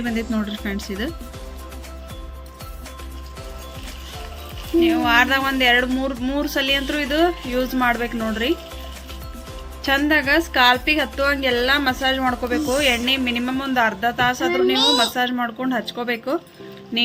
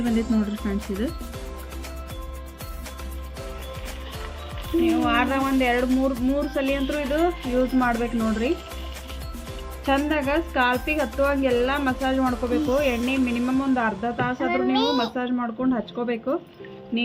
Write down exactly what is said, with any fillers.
ಬಂದಿತ್ತು ನೋಡ್ರಿ ಫ್ರೆಂಡ್ಸ್. ಇದು ನೀವು ವಾರದಾಗ ಒಂದು ಎರಡು ಮೂರು ಮೂರು ಸಲ ಅಂತೂ ಇದು ಯೂಸ್ ಮಾಡ್ಬೇಕು ನೋಡ್ರಿ. ಚಂದಾಗ ಸ್ಕಾಲ್ಪಿಗೆ ಹತ್ತುವಂಗೆಲ್ಲ ಮಸಾಜ್ ಮಾಡ್ಕೋಬೇಕು. ಎಣ್ಣೆ ಮಿನಿಮಮ್ ಒಂದು ಅರ್ಧ ತಾಸಾದ್ರೂ ನೀವು ಮಸಾಜ್ ಮಾಡ್ಕೊಂಡು ಹಚ್ಕೋಬೇಕು.